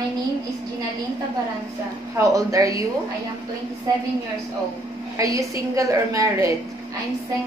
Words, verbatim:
My name is Ginaline Tabaranza. How old are you? I am twenty-seven years old. Are you single or married? I'm single.